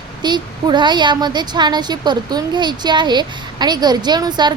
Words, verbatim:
ती पुढं यामध्ये छान अशी परतून घ्यायची आहे आणि गरजेनुसार